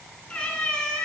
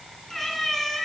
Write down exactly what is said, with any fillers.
(no speech)